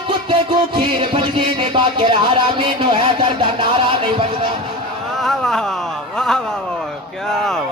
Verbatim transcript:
कुत्ते को खीर बजदी ने बाकर हरामी नो हैदर दा नारा नहीं बजदा। वाह वाह वाह वाह क्या